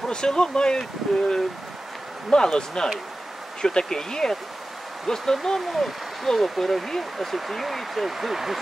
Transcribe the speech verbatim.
Про село мають, е, мало знають, що таке є. В основному слово пирогів асоціюється з